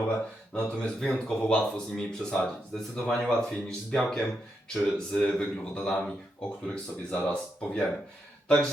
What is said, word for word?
natomiast wyjątkowo łatwo z nimi przesadzić. Zdecydowanie łatwiej niż z białkiem czy z węglowodanami, o których sobie zaraz powiemy. Także